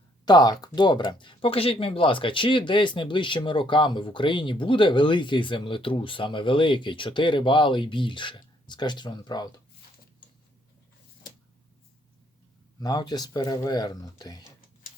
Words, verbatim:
Так, добре. Покажіть мені, будь ласка, чи десь найближчими роками в Україні буде великий землетрус, саме великий, чотири бали і більше? Скажіть вам правду. Наутіс перевернутий.